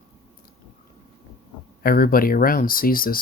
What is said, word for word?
Everybody around sees this.